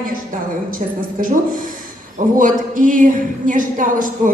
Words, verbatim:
Не ожидала, я вам честно скажу. Вот, и не ожидала, что